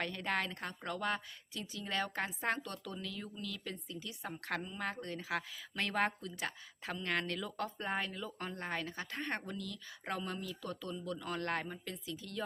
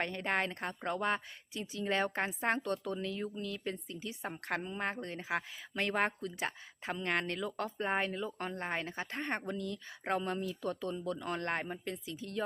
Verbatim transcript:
ไปให้ได้นะคะเพราะว่าจริงๆแล้วการสร้างตัวตนในยุคนี้เป็นสิ่งที่สำคัญมากๆเลยนะคะไม่ว่าคุณจะทำงานในโลกออฟไลน์ในโลกออนไลน์นะคะถ้าหากวันนี้เรามามีตัวตนบนออนไลน์มันเป็นสิ่งที่